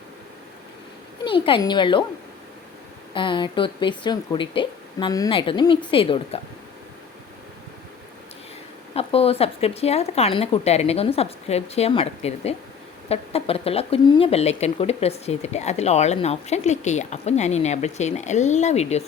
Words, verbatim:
ഇനി ഈ കഞ്ഞിവെള്ളവും ടൂത്ത് പേസ്റ്റും കൂടിയിട്ട് നന്നായിട്ടൊന്ന് മിക്സ് ചെയ്ത് കൊടുക്കാം. അപ്പോൾ സബ്സ്ക്രൈബ് ചെയ്യാതെ കാണുന്ന കൂട്ടുകാരുണ്ടെങ്കിൽ ഒന്ന് സബ്സ്ക്രൈബ് ചെയ്യാൻ മറക്കരുത്. തൊട്ടപ്പുറത്തുള്ള കുഞ്ഞ് ബെല്ലൈക്കൺ കൂടി പ്രസ് ചെയ്തിട്ട് അതിൽ ഓൾ എന്ന ഓപ്ഷൻ ക്ലിക്ക് ചെയ്യുക. അപ്പോൾ ഞാൻ ഇനേബിൾ ചെയ്യുന്ന എല്ലാ വീഡിയോസും